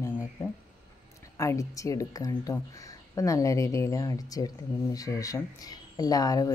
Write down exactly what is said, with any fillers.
ഞങ്ങൾക്ക് അടിച്ചെടുക്കാം കേട്ടോ. അപ്പോൾ നല്ല രീതിയിൽ അടിച്ചെടുത്തതിന് ശേഷം എല്ലാവരും